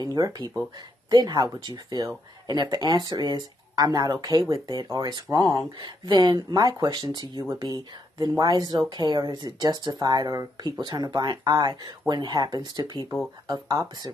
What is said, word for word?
and your people, then how would you feel? And if the answer is, I'm not okay with it, or it's wrong, then my question to you would be, then why is it okay, or is it justified, or people turn a blind eye when it happens to people of opposite